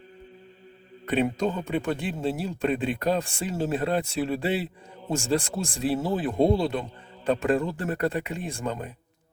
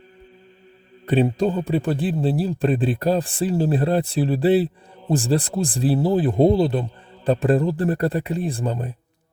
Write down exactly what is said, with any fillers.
Крім того, преподібний Ніл предрікав сильну міграцію людей у зв'язку з війною, голодом та природними катаклізмами.